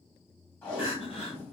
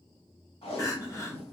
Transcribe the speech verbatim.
(no speech)